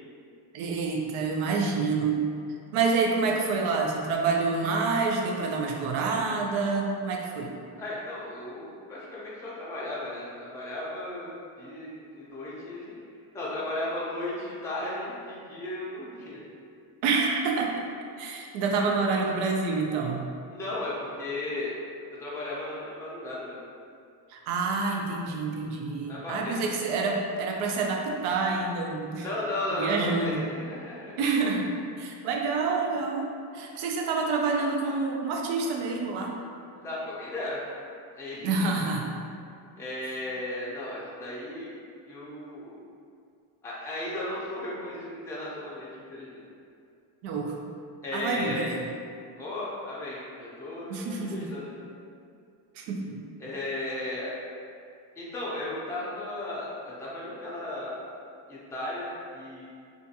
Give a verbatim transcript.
Eita, eu imagino. Mas aí, como é que foi lá? Você trabalhou mais? Deu pra dar uma explorada? Como é que foi? Ah, então, eu basicamente só trabalhava, né? Trabalhava de, de noite. Não, eu trabalhava noite, tarde, de dia eu dormia. Ainda tava no horário do Brasil, então. Não, é porque eu trabalhava na- de madrugada, né? Ah, entendi, entendi. Ah, Trabalhei. pensei que você- era, era pra se adaptar ainda. Não, não, não, não. Viajando. Legal, legal. Pensei que você tava trabalhando como, como artista mesmo lá. Tá, pô, quem dera. Enfim, é... não, essa daí eu a- ainda não sou reconhecido internacionalmente, infelizmente. Oh. Ah, vai vir, vai É... vir. Oh, amém. Eu tô, tô, tô acreditando nisso. É... Então, eu tava, eu tava ali pela Itália e